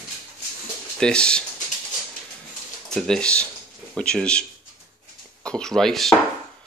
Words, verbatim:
this to this, which is cooked rice